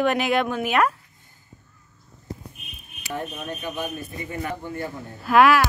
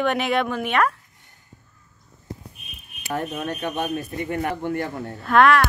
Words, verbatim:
बनेगा बुंदिया। धोने के बाद मिस्त्री पे ना बुंदिया बनेगा। हाँ।